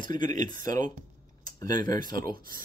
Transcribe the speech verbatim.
It's pretty good. It's subtle. Very, very subtle.